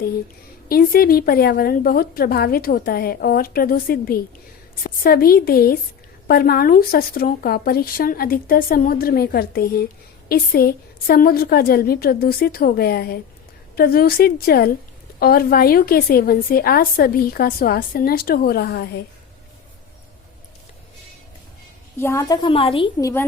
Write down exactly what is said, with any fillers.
सकते हैं। इनसे भी पर्यावरण बहुत प्रभावित होता है और प्रदूषित भी। सभी देश परमाणु शस्त्रों का परीक्षण अधिकतर समुद्र में करते हैं। इससे समुद्र का जल भी प्रदूषित हो गया है। प्रदूषित जल और वायु के सेवन से आज सभी का स्वास्थ्य नष्ट हो रहा है। यहाँ तक हमारी निबंध